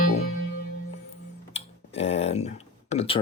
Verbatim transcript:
And I'm going to turn